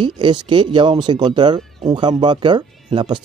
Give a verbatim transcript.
es que ya vamos a encontrar un humbucker en la pastilla.